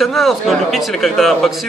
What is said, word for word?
Канал, но любители, когда боксируют.